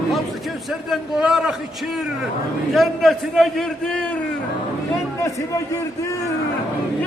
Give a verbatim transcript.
Havz-ı Kevser'den doyarak içir, cennetine girdir, cennetine girdir.